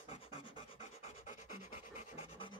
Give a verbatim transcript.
(no speech)